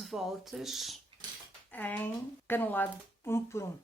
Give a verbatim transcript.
voltas em granulado um por um.